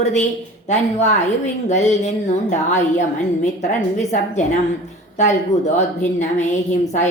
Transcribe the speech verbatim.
തൻവായുവിങ്കൽ നിന്നുണ്ടായ മന്മിത്രൻ വിസർജനം തൽബുദോദ്ഭിന്നമേ ഹിംസ